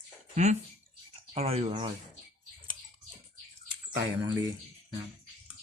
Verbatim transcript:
หืมอร่อยอยู่อร่อยไก่กำลังดีนะ